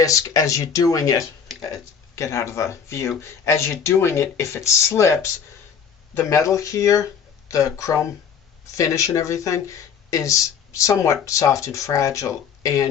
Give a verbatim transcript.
disc as you're doing it. Get out of the view. As you're doing it, if it slips, the metal here, the chrome finish and everything, is somewhat soft and fragile, and